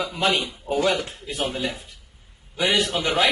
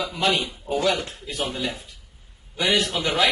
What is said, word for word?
money or wealth is on the left. Whereas on the right